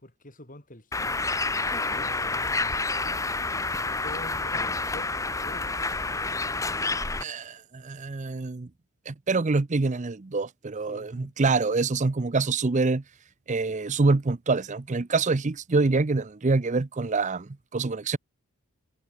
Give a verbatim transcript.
Porque suponte el... Uh, espero que lo expliquen en el dos, pero claro, esos son como casos súper eh, súper puntuales. Aunque en el caso de Higgs yo diría que tendría que ver con, la, con su conexión